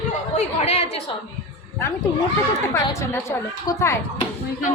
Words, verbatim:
ওই ঘরে আছে সব। আমি তো উঠতে করতে পারছি না। চলো কোথায়?